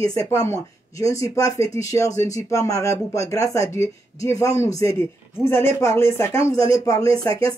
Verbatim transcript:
c'est pas moi. Je ne suis pas féticheur, je ne suis pas marabout, pas grâce à Dieu. Dieu va nous aider. Vous allez parler ça. Quand vous allez parler ça, qu'est-ce